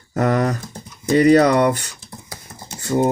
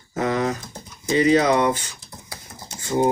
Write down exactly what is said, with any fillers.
uh, area of four